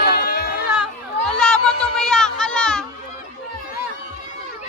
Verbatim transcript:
Wala, wala, ba't umiyak ka lang?